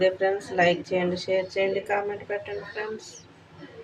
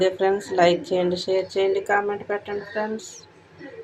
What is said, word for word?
Friends like చేయండి, share చేయండి, comment పెట్టండి ఫ్రెండ్స్.